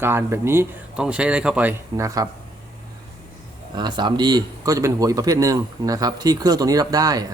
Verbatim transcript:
การแบบนี้ต้องใช้อะไรเข้าไปนะครับอ่า สามดี ก็จะเป็นหัวอีกประเภทหนึ่งนะครับที่เครื่องตัวนี้รับได้